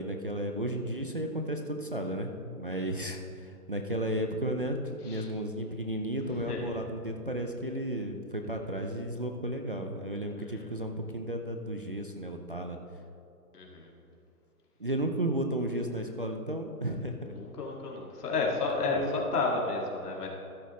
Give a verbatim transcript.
naquela época. Hoje em dia isso aí acontece todo sábado, né? Mas naquela época, né? Minhas mãozinhas pequenininhas, tomei uma bolada no dedo, parece que ele foi pra trás e deslocou legal. Aí eu lembro que eu tive que usar um pouquinho da, da- do gesso, né? O tala. Uhum. Você nunca botou um gesso na escola, então? Nunca, nunca, nunca. Só- é, só, é, só tala mesmo, né? Mas